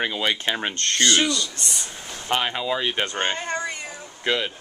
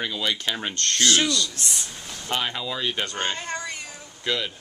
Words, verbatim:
Away Cameron's shoes. Shoes. Hi, how are you, Desiree? Hi, how are you? Good.